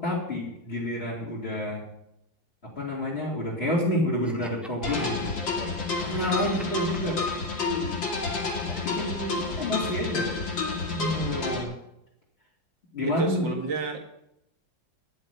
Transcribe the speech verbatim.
Tapi giliran udah apa namanya udah chaos nih, udah bener-bener ada problem, ngalahin kita juga. Masih aja. Gimana? Itu sebelumnya